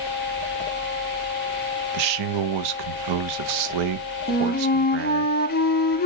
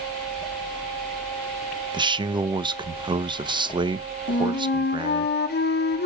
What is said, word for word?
The shingle was composed of slate, quartz and granite.